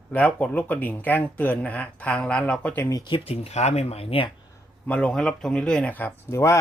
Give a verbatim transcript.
แล้วกดลูกกระดิ่งแจ้งเตือนนะฮะทางร้านเราก็จะมีคลิปสินค้าใหม่ๆเนี่ยมาลงให้รับชมเรื่อยๆนะครับหรือว่า